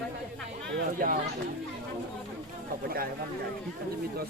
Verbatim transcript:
ยาวขอบกระจายมั่นใจจะมีตัว